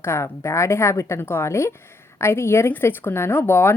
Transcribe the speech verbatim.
ఒక bad habit అనుకోవాలి. అయితే ఇయర్ రింగ్స్ తెచ్చుకున్నాను. బాగున్నాయి